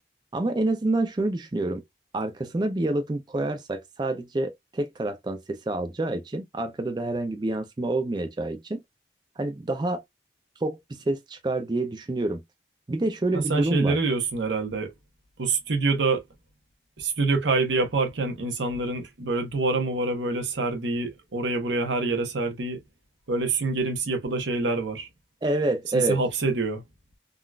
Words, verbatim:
Ama en azından şunu düşünüyorum. Arkasına bir yalıtım koyarsak sadece tek taraftan sesi alacağı için arkada da herhangi bir yansıma olmayacağı için hani daha tok bir ses çıkar diye düşünüyorum. Bir de Ha, şöyle bir sen durum var. şeyleri diyorsun herhalde. Bu stüdyoda stüdyo kaydı yaparken insanların böyle duvara muvara böyle serdiği, oraya buraya her yere serdiği böyle süngerimsi yapıda şeyler var. Evet, Sesi evet. hapsediyor.